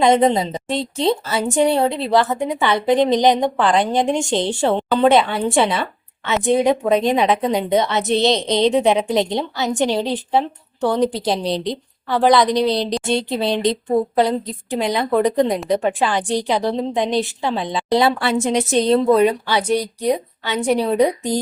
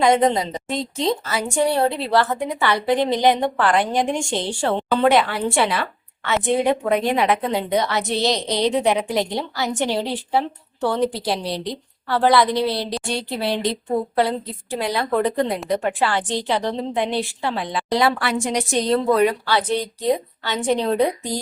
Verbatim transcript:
നൽകുന്നുണ്ട്. സിക്ക് അഞ്ജനയോട് വിവാഹത്തിന് താല്പര്യമില്ല എന്ന് പറഞ്ഞതിന് ശേഷവും നമ്മുടെ അഞ്ജന അജയുടെ പുറകെ നടക്കുന്നുണ്ട്. അജയെ ഏത് തരത്തിലെങ്കിലും അഞ്ജനയോട് ഇഷ്ടം തോന്നിപ്പിക്കാൻ വേണ്ടി അവൾ അതിനു വേണ്ടി അജയ്ക്ക് വേണ്ടി പൂക്കളും ഗിഫ്റ്റും എല്ലാം കൊടുക്കുന്നുണ്ട്. പക്ഷെ അജയ്ക്ക് അതൊന്നും തന്നെ ഇഷ്ടമല്ല. എല്ലാം അഞ്ജന ചെയ്യുമ്പോഴും അജയ്ക്ക് അഞ്ജനയോട് തീ